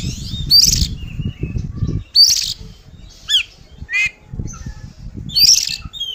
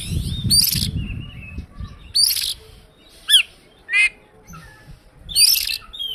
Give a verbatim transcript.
(no speech)